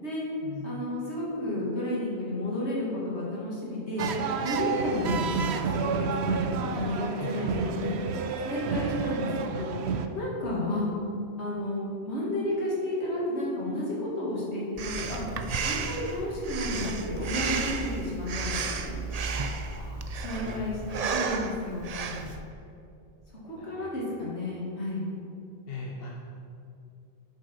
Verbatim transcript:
で、あの、すごくトレーニングに戻れることが楽しみで、ジムにもね、あの、行ったりとかもよくするんですね。で、大丈夫なんですけど、なんか、あ、あの、マンネリ化していたらってなんか同じことをしていて、あ、あんまり楽しくないなって思い始めてしまったんですね。再開しそうなんですよ。そこからですかね。はい。ええ、あ